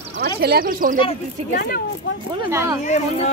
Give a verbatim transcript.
আমার ছেলে এখন সন্ধ্যা দিতে শিখেছে।